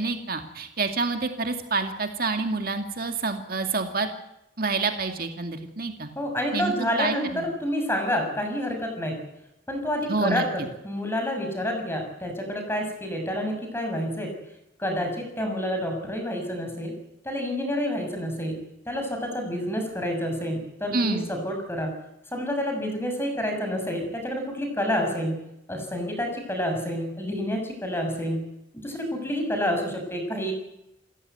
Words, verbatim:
नाही का? याच्यामध्ये खरंच पालकाचं आणि मुलांचं सं अ, संवाद व्हायला पाहिजे एकंदरीत नाही का? हो आणि तो नेमकं काय झाल्यानंतर करावं? तुम्ही सांगा, काही हरकत नाही. पण तो आधी हो, करा तर. नक्कीच. मुलाला विचारात घ्या, त्याच्याकडे काय स्किल आहे, त्याला नक्की काय व्हायचंय? कदाचित त्या मुलाला डॉक्टरही व्हायचं नसेल, त्याला इंजिनिअरही व्हायचं नसेल, त्याला स्वतःचा बिझनेस करायचा असेल, तर तुम्ही हं. सपोर्ट करा. समजा त्याला बिझनेसही करायचा नसेल, त्याच्याकडे कुठली कला असेल, अ, संगीताची कला असेल, लिहिण्याची कला असेल, दुसरी कुठलीही कला असू शकते, काही